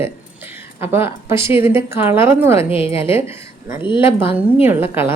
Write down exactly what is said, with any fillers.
അപ്പോൾ പക്ഷേ ഇതിൻ്റെ കളറെന്ന് പറഞ്ഞു കഴിഞ്ഞാൽ നല്ല ഭംഗിയുള്ള കളർ.